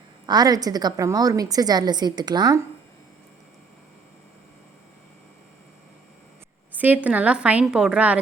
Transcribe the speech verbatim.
ஆற வச்சதுக்கப்புறமா ஒரு மிக்ஸி ஜாரில் சேர்த்துக்கலாம். சேர்த்து நல்லா ஃபைன் பவுடராக அரை